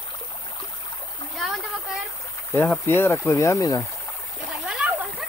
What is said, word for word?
Mira dónde va a caer. Esa piedra que había, mira.